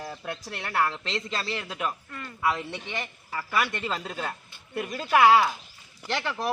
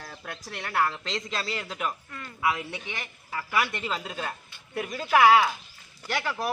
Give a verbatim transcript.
பிரச்சனையில நாங்க பேசிக்காமே இருந்துட்டோம். அவ இன்னைக்கு அக்கான்னு தேடி வந்திருக்கிறா. சரி விடுக்கா, ஏக்கா